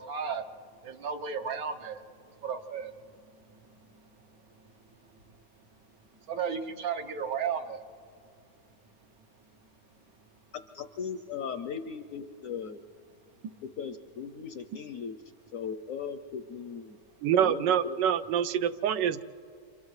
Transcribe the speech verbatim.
side. There's no way around that. That's what I'm saying. Sometimes you keep trying to get around that. I, I think uh, maybe it's the because we're using English, so of could mean No, no, no, no. See, the point is